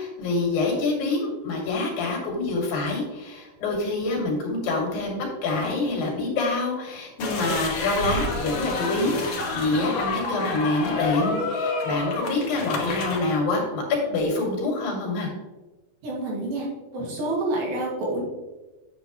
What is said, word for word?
vì dễ chế biến mà giá cả cũng vừa phải. Đôi khi á, mình cũng chọn thêm bắp cải hay là bí đao, nhưng mà rau lá vẫn là chủ yếu, vì á, ăn cái cơm hàng ngày nó tiện. Bạn có biết cái loại rau nào á, mà ít bị phun thuốc hơn không ha? Theo mình á nha, một số các loại rau củ